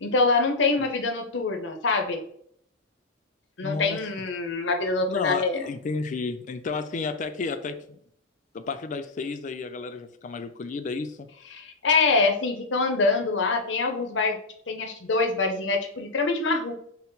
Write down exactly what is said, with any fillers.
Então lá não tem uma vida noturna, sabe? Não tem Nossa. uma vida noturna Não, é, é entendi. Então, assim, até que, até que a partir das seis aí a galera já fica mais recolhida, é isso? É, assim, ficam andando lá, tem alguns bares, tipo, tem acho que dois barzinhos, é tipo literalmente uma rua.